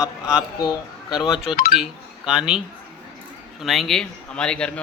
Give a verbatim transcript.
आप आपको करवा चौथ की कहानी सुनाएंगे। हमारे घर में